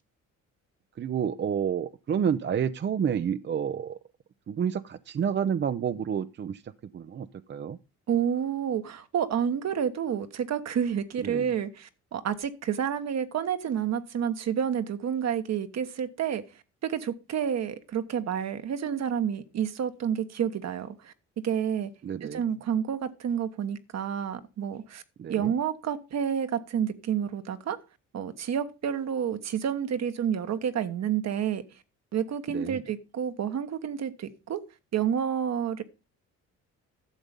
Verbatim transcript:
그리고 어 그러면 아예 처음에 이 어 두 분이서 같이 나가는 방법으로 좀 시작해 보는 건 어떨까요? 오. 어 안 그래도 제가 그 네. 얘기를 어 아직 그 사람에게 꺼내진 않았지만 주변에 누군가에게 얘기했을 때 되게 좋게 그렇게 말해 준 사람이 있었던 게 기억이 나요. 이게 네네. 요즘 광고 같은 거 보니까 뭐 네. 영어 카페 같은 느낌으로다가 어 지역별로 지점들이 좀 여러 개가 있는데 네. 외국인들도 있고 뭐 한국인들도 있고 영어를